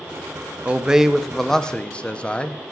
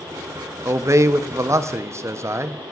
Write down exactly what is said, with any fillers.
obey with velocity, says i.